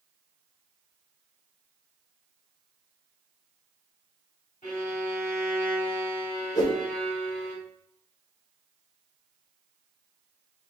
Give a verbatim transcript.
(no speech)